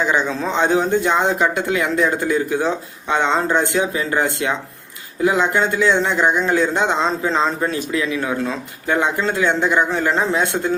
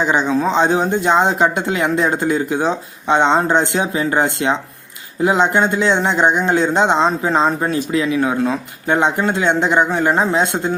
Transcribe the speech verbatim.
கிரகமோ அது வந்து ஜாதக கட்டத்தில் எந்த இடத்துல இருக்குதோ அது ஆண் ராசியா பெண் ராசியா, இல்லை லக்கணத்திலே எதனா கிரகங்கள் இருந்தால் அது ஆண் பெண் ஆண் பெண் இப்படி எண்ணின்னு வரணும். இல்லை லக்கணத்தில் எந்த கிரகம் இல்லைன்னா மேசத்துல